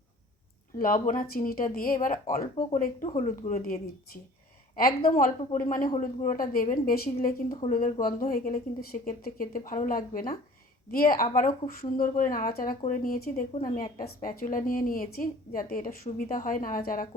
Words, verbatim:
লবণ আর চিনিটা দিয়ে এবার অল্প করে একটু হলুদ গুঁড়ো দিয়ে দিচ্ছি। একদম অল্প পরিমাণে হলুদ গুঁড়োটা দেবেন, বেশি দিলে কিন্তু হলুদের গন্ধ হয়ে গেলে কিন্তু সেক্ষেত্রে খেতে ভালো লাগবে না। দিয়ে আবারও খুব সুন্দর করে নাড়াচাড়া করে নিয়েছি। দেখুন আমি একটা স্প্যাচুলা নিয়ে নিয়েছি যাতে এটা সুবিধা হয় নাড়াচাড়া